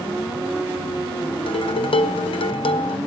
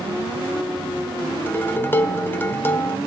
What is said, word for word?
(no speech)